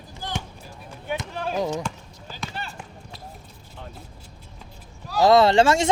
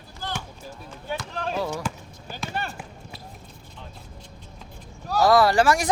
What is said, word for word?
Oo. Oh, lamang isa.